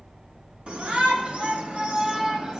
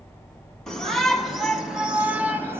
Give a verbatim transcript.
(no speech)